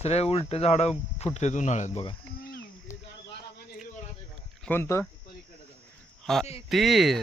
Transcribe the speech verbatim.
दुसरे उलटे झाड फुटते उन्हाळ्यात बघा. कोणतं? हा ती